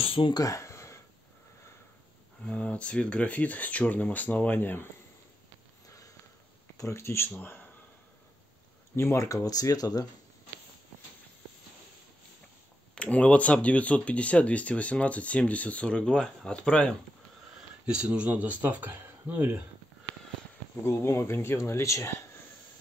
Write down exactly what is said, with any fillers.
Сумка, цвет графит с черным основанием, практичного, не маркового цвета, да. Мой WhatsApp девятьсот пятьдесят двести восемнадцать семьдесят сорок два. Отправим, если нужна доставка, ну или в голубом огоньке в наличии.